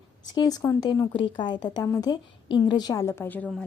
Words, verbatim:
Skills कोणते, नोकरी काय, तर त्यामध्ये इंग्रजी आलं पाहिजे तुम्हाला.